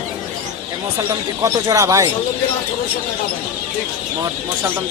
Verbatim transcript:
এই মশালদাম কত জোড়া ভাই? মশালদাম